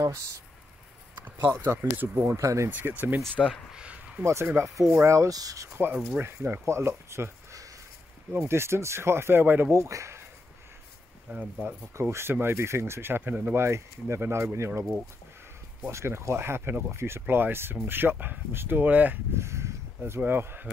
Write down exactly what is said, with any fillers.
house. Parked up in Littlebourne, planning to get to Minster. It might take me about four hours. It's quite a, you know, quite a lot to long distance, quite a fair way to walk. Um, but of course, there may be things which happen in the way. You never know when you're on a walk what's going to quite happen. I've got a few supplies from the shop, from the store there as well.